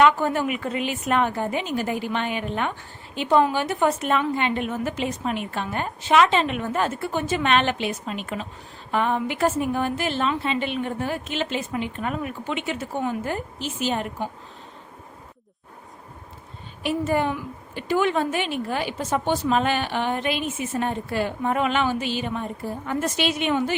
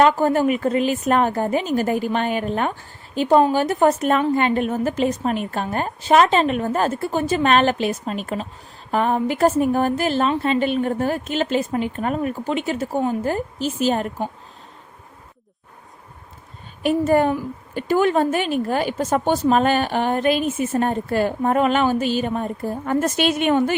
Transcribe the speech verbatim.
Lock வந்து உங்களுக்கு ரிலீஸ்லாம் ஆகாது, நீங்கள் தைரியமாக ஏறலாம். இப்போ அவங்க வந்து ஃபர்ஸ்ட் லாங் ஹேண்டில் வந்து ப்ளேஸ் பண்ணியிருக்காங்க. ஷார்ட் ஹேண்டில் வந்து அதுக்கு கொஞ்சம் மேலே ப்ளேஸ் பண்ணிக்கணும். பிகாஸ் நீங்கள் வந்து லாங் ஹேண்டில்ங்கிறது கீழே ப்ளேஸ் பண்ணியிருக்கனால உங்களுக்கு பிடிக்கிறதுக்கும் வந்து ஈஸியாக இருக்கும். இந்த டூல் வந்து நீங்கள் இப்போ சப்போஸ் மழை ரெய்னி சீசனாக இருக்குது, மரம்லாம் வந்து ஈரமாக இருக்குது, அந்த ஸ்டேஜ்லேயும் வந்து